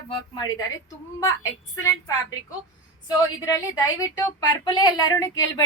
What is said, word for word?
Work ಮಾಡಿದ್ದಾರೆ. ತುಂಬಾ excellent fabric. So ಇದರಲ್ಲಿ ದಯವಿಟ್ಟು ಪರ್ಪಲ್ ಎಲ್ಲರೂ ಕೇಳ್ಬೇಡಿ.